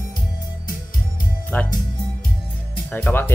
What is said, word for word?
Đây, đây các bác